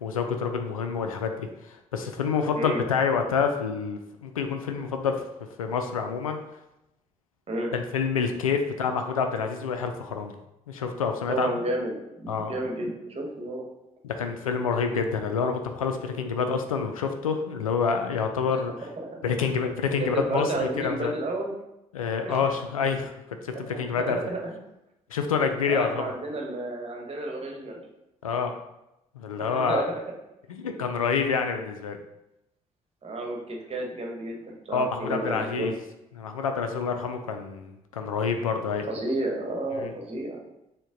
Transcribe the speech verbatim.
وزوجة راجل مهم والحاجات دي. بس الفيلم المفضل امم. بتاعي وقتها في ال... ممكن يكون فيلم مفضل في في مصر عموما، كان امم. فيلم الكيف بتاع محمود عبد العزيز ويحيى الفخراني. شفته او سمعت اه عنه؟ جامد. اه. جامد جدا، شفته اه. ده كان فيلم رهيب جدا، اللي هو انا كنت مخلص بريكنج باد اصلا وشفته، اللي هو يعتبر بريكنج بريكنج انت باد اتفرجت على مصري كده بريكنج باد مثلا. الاول؟ اه آه، ش- ايوه كنت شفت بريكنج باد قبل، شفته وانا كبير لا احنا يعتبر. عندنا ال عندنا الاوريجينال. اه اللي هو كان رهيب يعني بالنسبه لي. اه، والكيت كات جامد جدا اه بصراحه، محمود فيلم عبد جامد برضه. العزيز محمود عبد العزيز الله يرحمه كان كان رهيب برضه ايوه. فظيع، اه مم. فظيع.